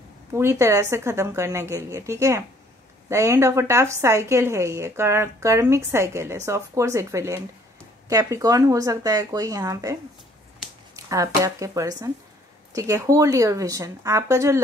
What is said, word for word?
पूरी तरह से खत्म करने के लिए, ठीक है। The end of a tough cycle है ये, कर्मिक साइकिल है, सो of course it will and. Capricorn हो सकता है कोई यहाँ पे, आप आपके पर्सन, ठीक है। होल्ड योर विजन, आपका जो